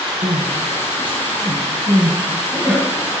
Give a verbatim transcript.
(no speech)